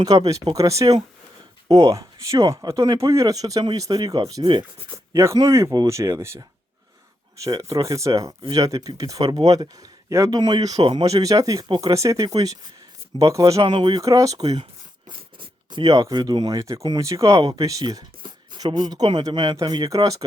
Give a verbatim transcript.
Капець покрасив. О, що, а то не повірять, що це мої старі капці. Диви, як нові получилися. Ще трохи це взяти, підфарбувати. Я думаю, що, може взяти їх покрасити якоюсь баклажановою краскою? Як ви думаєте? Кому цікаво, пишіть. Якщо будуть коменти, у мене там є краска.